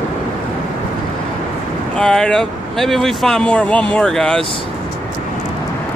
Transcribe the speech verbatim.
All right, uh, maybe we find more, one more, guys.